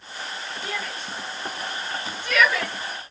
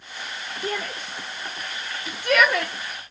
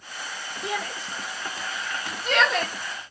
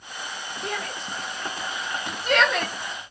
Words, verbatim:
Damn it! Damn it!